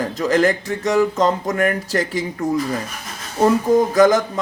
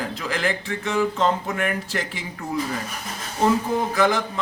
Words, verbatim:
जो electrical component checking tools हैं उनको गलत